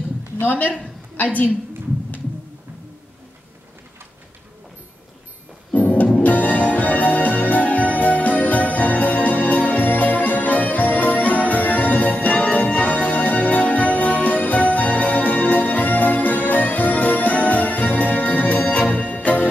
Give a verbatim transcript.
Номер один.